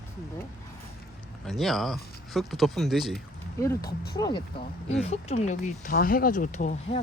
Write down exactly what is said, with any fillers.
근데? 아니야. 흙도 덮으면 되지. 얘를 더 풀어야겠다. 이 흙 좀 여기 다 해가지고 더 해야